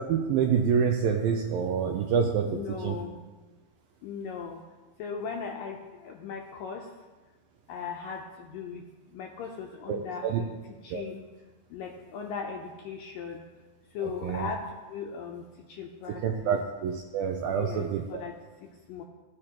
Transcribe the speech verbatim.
Maybe during service or you just got to teaching. No, no. So when I, I my course, I had to do it. My course was under teaching, like under education. So I Okay. had to do um teaching Teaching practice. practice. Yes, I also Yes, did for that. like six months.